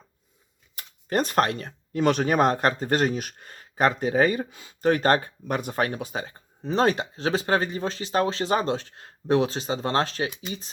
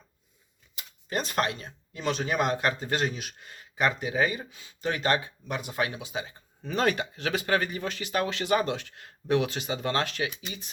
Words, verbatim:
Więc fajnie. Mimo że nie ma karty wyżej niż karty Rare, to i tak bardzo fajny posterek. No i tak, żeby sprawiedliwości stało się zadość, było trzysta dwanaście i